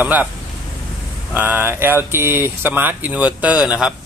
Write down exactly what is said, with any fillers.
สำหรับ แอล จี Smart Inverter นะครับ